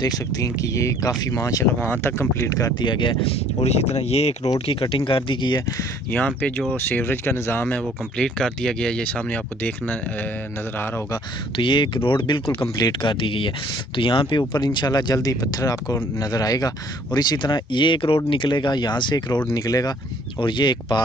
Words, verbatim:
देख सकती हैं कि ये काफ़ी माशाल्लाह वहाँ तक कंप्लीट कर दिया गया है। और इसी तरह ये एक रोड की कटिंग कर दी गई है। यहाँ पे जो सीवरेज का निज़ाम है वो कंप्लीट कर दिया गया है। ये सामने आपको देखना नज़र आ रहा होगा। तो ये एक रोड बिल्कुल कंप्लीट कर दी गई है। तो यहाँ पे ऊपर इंशाल्लाह जल्दी पत्थर आपको नज़र आएगा। और इसी तरह ये एक रोड निकलेगा, यहाँ से एक रोड निकलेगा और ये एक पार